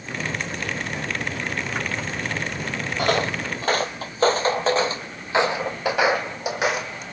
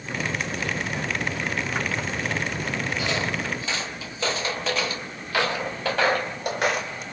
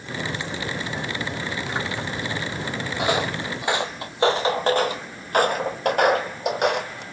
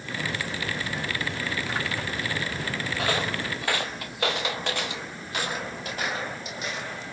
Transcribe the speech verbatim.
(no speech)